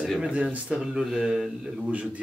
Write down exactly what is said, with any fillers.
كيفاش نستغلوا الوجود